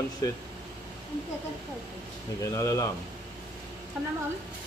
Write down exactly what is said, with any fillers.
Sit. Hindi ka nalalang. Come na, Mom.